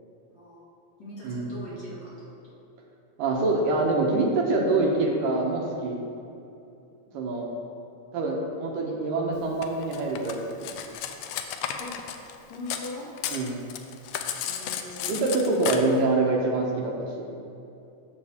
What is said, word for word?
うーん。あ、そうだ、いや、でも君たちはどう生きるかも好き。その、多分ほんとににばんめ、さんばんめに入るくらい好きだよ。あ、ほんと？うん。へえ。俺たちポポは全然あれが一番好きだったし。